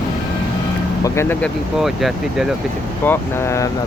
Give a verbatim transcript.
Magandang gabi po, Justin Delo Visit po na, na